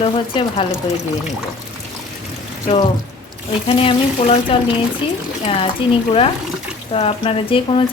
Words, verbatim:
হচ্ছে ভালো করে দিয়ে নেব। তো এখানে আমি পোলাও চাল নিয়েছি চিনি গুঁড়া, তো আপনারা যে কোনো